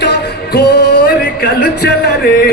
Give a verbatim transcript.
కోరికలు చెలరే